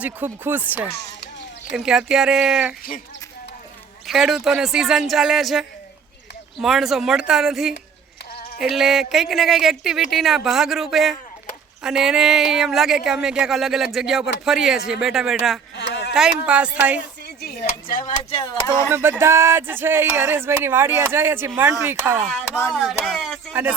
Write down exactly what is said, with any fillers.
ખૂબ ખુશ છે કેમ કે અત્યારે ખેડૂતોને સિઝન ચાલે છે, માણસો મળતા નથી, એટલે કંઈક ને કંઈક એક્ટિવિટીના ભાગરૂપે અને એને એમ લાગે કે અમે ક્યાંક અલગ અલગ જગ્યા ઉપર ફરીએ છીએ, બેઠા બેઠા ટાઈમ પાસ થાય. તો અમે બધા જ છે એ હરેશભાઈની વાડીએ જઈએ છીએ માંડવી ખાવા, અને